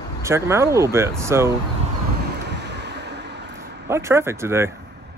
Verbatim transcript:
check them out a little bit. So a lot of traffic today.